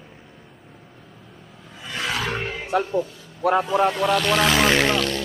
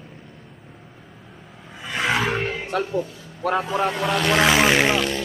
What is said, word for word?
Salpo. Warat, warat, warat, warat, warat.